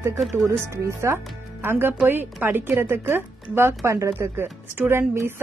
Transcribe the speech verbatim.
tourist visa, அங்க போய் படிக்கிறதுக்கு ஒர்க் பண்றதுக்கு ஸ்டூடெண்ட் விசா